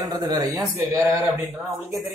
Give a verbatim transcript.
வேற ஏன் வேற வேற அப்படின்றா உங்களுக்கே தெரியும்.